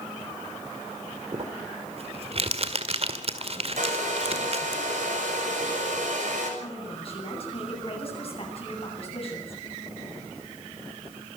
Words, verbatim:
She meant to pay the greatest respect to your mother's wishes.